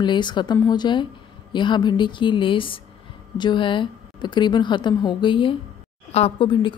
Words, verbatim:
Less ख़त्म हो जाए। यहाँ भिंडी की लेस जो है तकरीबन ख़त्म हो गई है। आपको भिंडी